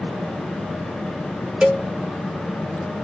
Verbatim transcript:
(no speech)